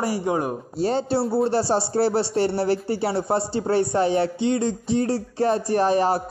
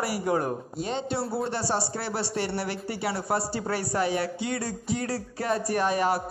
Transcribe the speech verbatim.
തുടങ്ങിക്കോളൂ. ഏറ്റവും കൂടുതൽ സബ്സ്ക്രൈബേഴ്സ് തരുന്ന വ്യക്തിക്കാണ് ഫസ്റ്റ് പ്രൈസായ കിടു കിടുക്കാച്ചിയായ